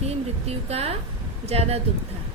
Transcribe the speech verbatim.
की मृत्यु का ज़्यादा दुख था।